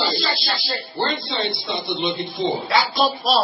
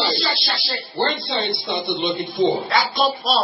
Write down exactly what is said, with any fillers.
Word sign started looking for.